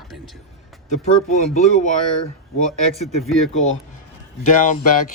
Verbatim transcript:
into. The purple and blue wire will exit the vehicle down back